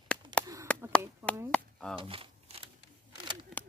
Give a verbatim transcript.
Okay, fine. Um.